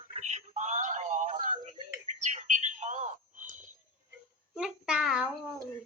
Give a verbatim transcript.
Nước tao